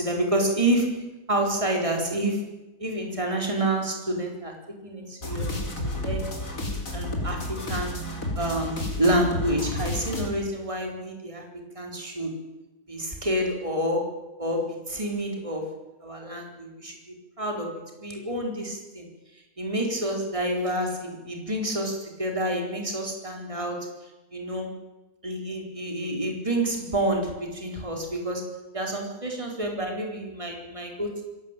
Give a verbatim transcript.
consider, because if outsiders, if if international students are taking it seriously to learn an African um, language, I see no reason why we the Africans should be scared or or be timid of our language. We should be proud of it. We own this thing. It makes us diverse. It, it brings us together. It makes us stand out. You know, it, it, it, it brings bond between us, because there are some situations whereby maybe you might you might go to